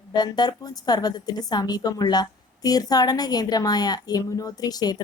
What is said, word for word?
ബന്ദർപൂഞ്ച് പർവ്വതത്തിന് സമീപമുള്ള തീർത്ഥാടന കേന്ദ്രമായ യമുനോത്രി ക്ഷേത്ര